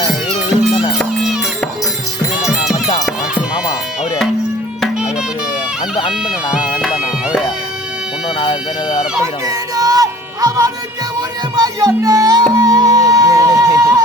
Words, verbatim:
மாமா அவரு அதுக்கப்புறம் அன்பு அன்பண்ணா அன்பண்ணா அவரே இன்னும் நாலு பேர் அரப்பிக்கிறாங்க